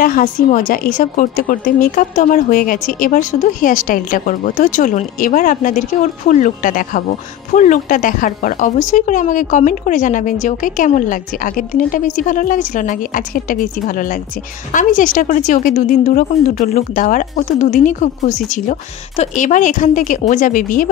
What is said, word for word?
হাসি মজা এসব করতে করতে মেকআপ তো আমার হয়ে গেছে, এবার শুধু হেয়ার স্টাইলটা করব। তো চলুন এবার আপনাদেরকে ওর ফুল লুকটা দেখাবো। ফুল লুকটা দেখার পর অবশ্যই করে আমাকে কমেন্ট করে জানাবেন যে ওকে কেমন লাগছে, আগের দিনেরটা বেশি ভালো লাগছিল নাকি আজকেরটা বেশি ভালো লাগছে। আমি চেষ্টা করেছি ওকে দুদিন দুরকম দুটো লুক দেওয়ার, ও তো দুদিনই খুব খুশি ছিল। তো এবার এখান থেকে ও যাবে বিয়ে